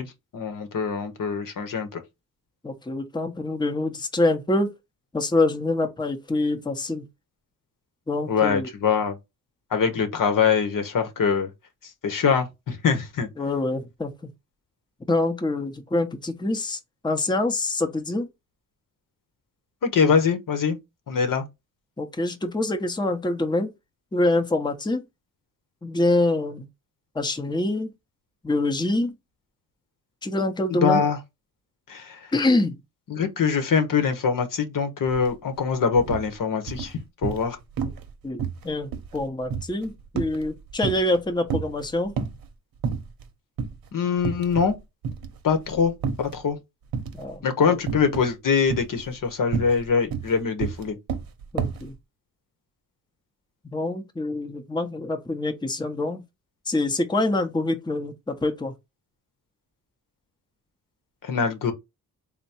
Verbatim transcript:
On peut, on peut échanger un peu. Donc, le temps pour nous de nous distraire un peu, parce que la journée n'a pas été facile. Donc, Ouais, euh, tu vois, avec le travail, bien sûr que c'est chiant. ouais, ouais. Donc, euh, du coup, un petit quiz en sciences, ça te dit? Ok, vas-y, vas-y, on est là. Ok, je te pose des questions dans quel domaine? Informatique, bien la chimie, biologie. Tu veux dans quel domaine? Bah, vu que je fais un peu l'informatique, donc euh, on commence d'abord par l'informatique pour voir. Informatique. Euh, tu as déjà fait de la programmation? Hmm, non, pas trop, pas trop. Ah, Mais quand même, tu peux me poser des questions sur ça, je vais, je vais, je vais me défouler. ok. Donc, euh, je commence avec la première question. Donc, c'est c'est quoi un algorithme d'après toi? Un algo.